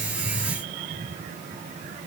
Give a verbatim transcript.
(no speech)